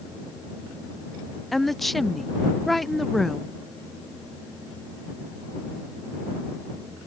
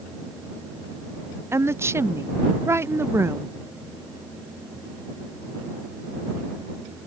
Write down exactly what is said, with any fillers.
And the chimney, right in the room.